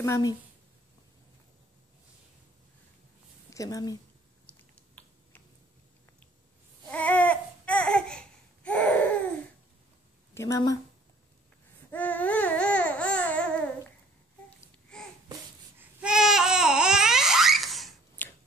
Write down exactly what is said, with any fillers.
¿Qué mami? ¿Qué mami? ¿Qué mamá?